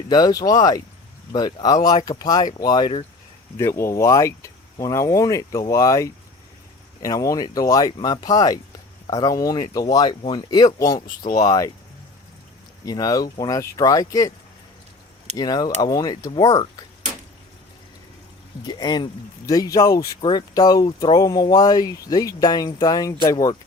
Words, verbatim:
It does light, but I like a pipe lighter that will light when I want it to light, and I want it to light my pipe. I don't want it to light when it wants to light. You know, when I strike it, you know, I want it to work. And these old Scripto throw them away, these dang things, they work